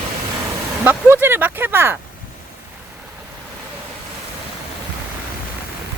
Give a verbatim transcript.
막 포즈를 막 해봐.